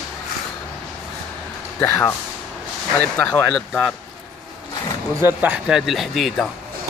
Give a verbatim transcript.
تاعها غادي طاحوا على الدار، وزاد طاحت هذه الحديده